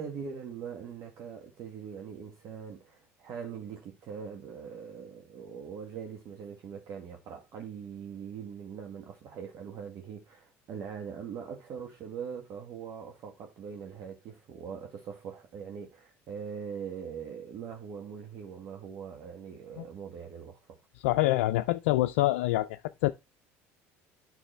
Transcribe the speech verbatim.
نادرا ما أنك تجد يعني إنسان حامل لكتاب وجالس مثلا في مكان يقرأ. قليل منا من أصبح يفعل هذه العادة. أما أكثر الشباب فهو فقط بين الهاتف وتصفح يعني ما هو ملهي وما هو يعني مضيع للوقت فقط. صحيح، يعني حتى وسائل يعني حتى